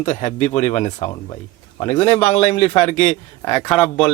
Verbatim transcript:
তো হেভি পরিমাণে সাউন্ড ভাই। অনেকজনে বাংলা এমপ্লিফায়ারকে খারাপ বলে।